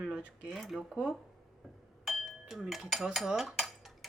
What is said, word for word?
넣어줄게. 넣고 좀 이렇게 져서